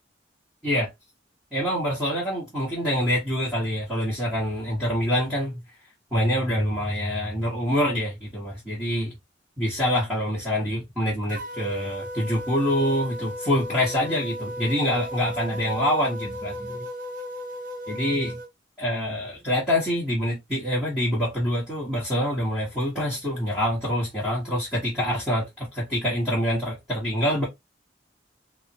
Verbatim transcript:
Iya, emang Barcelona kan mungkin udah ngeliat juga kali ya kalau misalkan Inter Milan kan mainnya udah lumayan berumur ya gitu Mas. Jadi bisa lah kalau misalkan di menit-menit ke tujuh puluh itu full press aja gitu. Jadi nggak nggak akan ada yang lawan gitu kan. Jadi eh, kelihatan sih di menit di, eh, apa, di babak kedua tuh Barcelona udah mulai full press tuh nyerang terus nyerang terus ketika Arsenal ketika Inter Milan ter- tertinggal